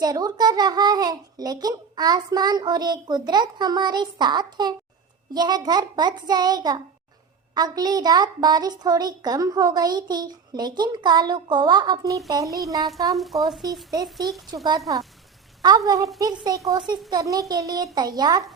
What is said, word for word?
जरूर कर रहा है, लेकिन आसमान और ये कुदरत हमारे साथ है, यह घर बच जाएगा। अगली रात बारिश थोड़ी कम हो गई थी, लेकिन कालू कौवा अपनी पहली नाकाम कोशिश से सीख चुका था। अब वह फिर से कोशिश करने के लिए तैयार